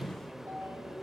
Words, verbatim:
(no speech)